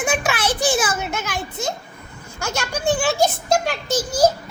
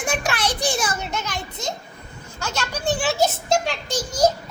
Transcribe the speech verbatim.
Try ചെയ്ത് നോക്കട്ടെ കഴിച്ച്. ഓക്കെ, അപ്പം നിങ്ങൾക്ക് ഇഷ്ടപ്പെട്ടെങ്കിൽ